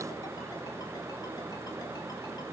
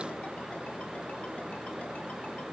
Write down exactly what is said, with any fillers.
(no speech)